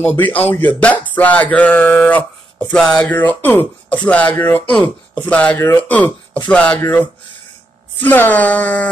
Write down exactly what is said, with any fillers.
I'm gonna be on your back, fly girl. A fly girl, uh, a fly girl, uh, a fly girl, uh, a fly girl, fly.